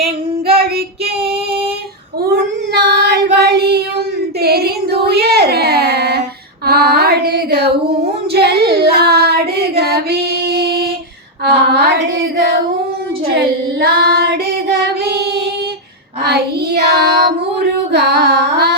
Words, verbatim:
எங்களுக்கே உன்னால் வழியும் தெரிந்துயர ஆடுக ஊஞ்சல் ஆடுகவே ஆடுக ஊஞ்சல் ஆடுகவே ஐயா முருகா.